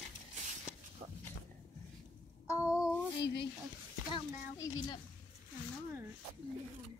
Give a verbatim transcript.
Oh, Evie, down now. Evie, look. No, no.